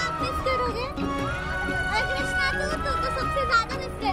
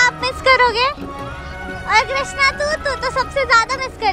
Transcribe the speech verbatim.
आप मिस करोगे। और कृष्णा तू तू तो सबसे ज्यादा मिस कर